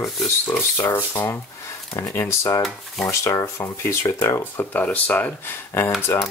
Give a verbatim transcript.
with this little styrofoam and inside more styrofoam piece right there. We'll put that aside, and um,